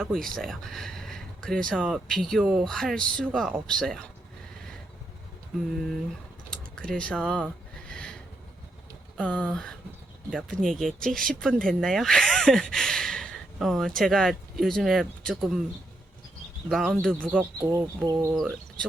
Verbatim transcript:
하고 있어요. 그래서 비교할 수가 없어요. 음, 그래서 어, 몇 분 얘기했지? 십 분 됐나요? 어, 제가 요즘에 조금 마음도 무겁고 뭐